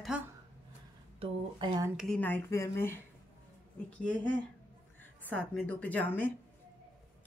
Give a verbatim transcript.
था तो अयान के लिए नाइट वेयर में एक ये है, साथ में दो पजामे